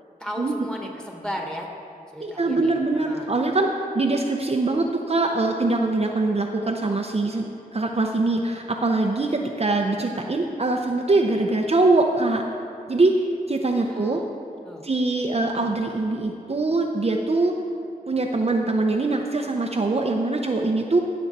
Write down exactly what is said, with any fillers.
Tahu semua nih, kesebar ya, Iya, ceritanya nih. bener bener. Heeh. Soalnya kan dideskripsiin banget tuh, Kak, eee, tindakan-tindakan yang dilakukan sama si se kakak kelas ini. Apalagi ketika diceritain alasannya tuh ya gara-gara cowok, Kak. Jadi ceritanya tuh Oh, gitu. si, eee, Audrey ini itu dia tuh punya temen, temennya ini naksir sama cowok yang mana cowok ini tuh